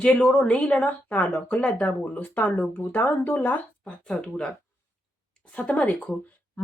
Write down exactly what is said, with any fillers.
ਜੇ ਲੋੜੋਂ ਨਹੀਂ ਲੈਣਾ ਤਾਂ ਲਓ। ਕੱਲਾ ਏਦਾਂ ਬੋਲ ਲਓ, ਸਤਾਨੋ ਭੂਤਾਂ ਦੋ ਲਾ ਪਾਸਾ ਦੂਰਾ। ਸਤਵਾਂ ਦੇਖੋ,